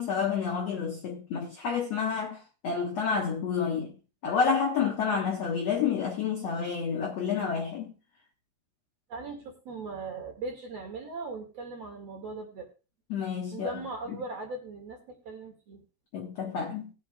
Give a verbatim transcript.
سواء بين الراجل والست، مفيش حاجة اسمها آه، مجتمع ذكوري ولا حتى مجتمع نسوي، لازم يبقى فيه مساواة، نبقى كلنا واحد. تعالي نشوف م- بيج نعملها ونتكلم عن الموضوع ده بجد، ماشي، يلا نجمع أكبر عدد من الناس نتكلم فيه. اتفقنا.